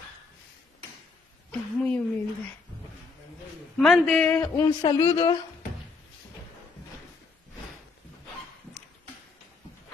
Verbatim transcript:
Es muy humilde. Mande un saludo